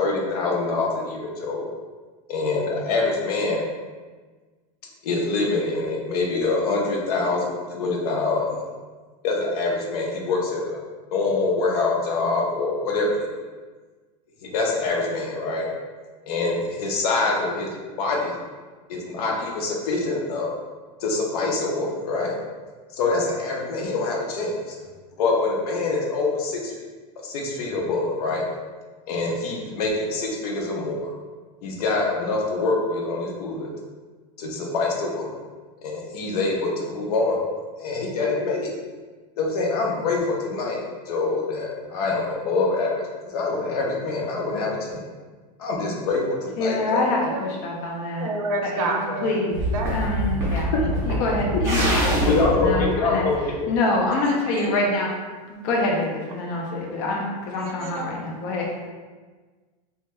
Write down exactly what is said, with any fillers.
thirty thousand dollars a year total. And an average man is living in it maybe a hundred thousand, two hundred thousand. As an average man, he works at a normal warehouse job or whatever they do. He, that's an average man, right? And his size of his body is not even sufficient enough to suffice a woman, right? So that's an average man. He don't have a chance. But when a man is over six feet, uh, six feet above, right, and he's making six figures or more, he's got enough to work with on his wood to suffice the woman, and he's able to move on. Man, he got it made. You know what I'm saying? I'm grateful tonight, Joel, that I am above average because I was an average man. I wouldn't have a chance. I'm just grateful tonight, Yeah, I have Joel. to push back on that. Taylor, Uh, stop it. Please. That, Um, yeah, you go ahead. We all No, okay. We go all ahead. okay. No, I'm gonna tell you right now. Go ahead, Lucas, and then I'll say it. I'm because I'm kind of hot right now. Go ahead.